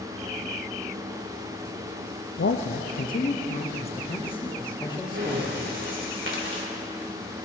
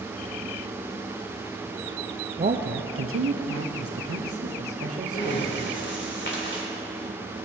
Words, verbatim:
Walter continued to use the text in special school events.